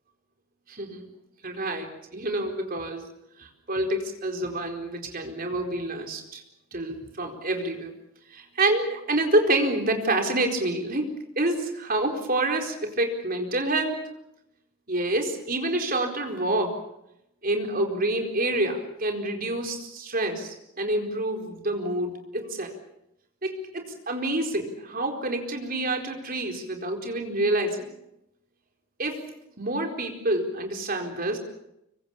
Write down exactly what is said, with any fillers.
Right, you know, because politics is the one which can never be lost till from everywhere. And another thing that fascinates me, like, is how forests affect mental health. Yes, even a shorter walk in a green area can reduce stress and improve the mood itself. Like, it's amazing how connected we are to trees without even realizing. If more people understand this,